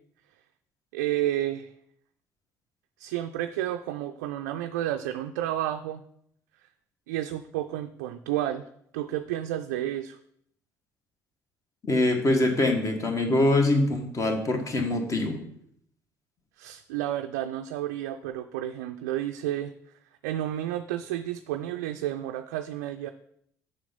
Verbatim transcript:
eh, siempre quedo como con un amigo de hacer un trabajo y es un poco impuntual. ¿Tú qué piensas de eso? Eh, pues depende, tu amigo es impuntual, ¿por qué motivo? La verdad no sabría, pero por ejemplo dice, en un minuto estoy disponible y se demora casi media.